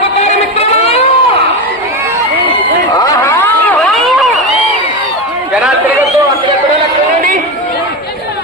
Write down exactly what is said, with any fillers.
జనాలు తిరగద్దు, అక్కడ